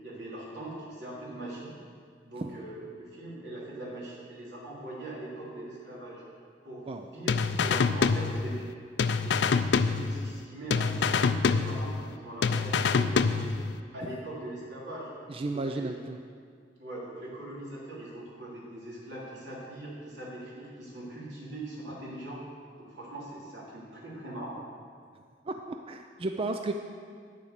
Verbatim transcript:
Il y avait leur tante qui faisait un peu de magie. Donc euh, le film, elle a fait de la magie. Elle les a envoyés à l'époque de l'esclavage pour wow. vivre. À l'époque de l'esclavage. J'imagine un peu. Ouais, donc les colonisateurs, ils se retrouvent avec des esclaves qui savent lire, qui savent écrire, qui sont cultivés, qui sont intelligents. Donc franchement, c'est un film très très marrant. Je pense que